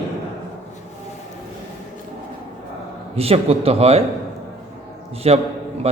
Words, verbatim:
হিসাব করতে হয়, হিসাব